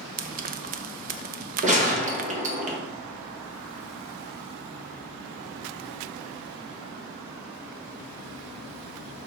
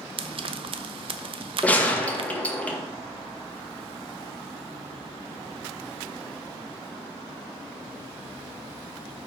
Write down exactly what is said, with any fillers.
(no speech)